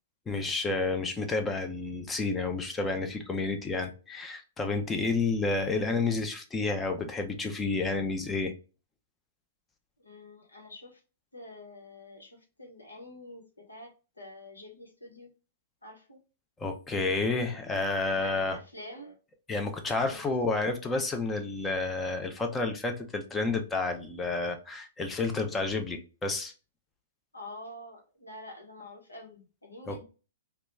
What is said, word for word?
مش مش متابع السين او مش متابع ان في كوميونتي يعني. طب انت ايه ال ايه الانميز اللي شفتيها او بتحبي تشوفي انميز ايه؟ إمم، أنا شُفت شُفت الأنيميز بتاعة جيبلي استوديو، عارفه؟ اوكي. آه الأفلام. يعني ما كنتش عارفه وعرفته بس من ال- الفترة اللي فاتت الترند بتاع ال- الفلتر بتاع جيبلي بس. آه، لا، لأ، ده معروف أوي، قديم أوك- جدًا.